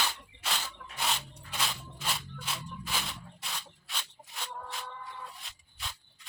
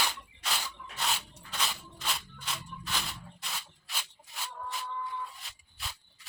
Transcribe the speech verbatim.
(no speech)